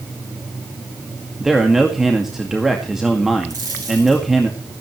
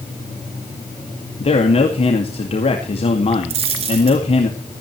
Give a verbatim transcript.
There are no canons to direct his own mind, and no canon